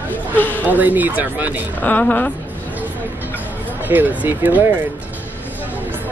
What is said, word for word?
All they need is our money. Uh-huh. Okay, let's see if you learned.